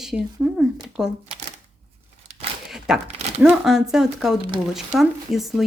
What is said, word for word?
М, прикол. Так, ну, це от така от булочка із слоєм.